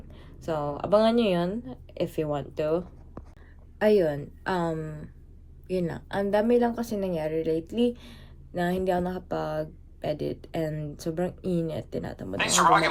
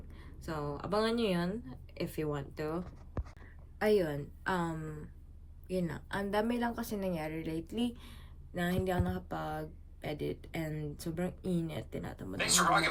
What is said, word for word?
So, abangan nyo yun if you want to. Ayun, um, yun lang. Ang dami lang kasi nangyari lately na hindi ako nakapag-edit and sobrang init. Tinatamad ako.